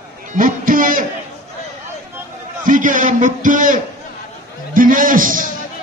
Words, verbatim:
Muthu, C K M Muthu, Dinesh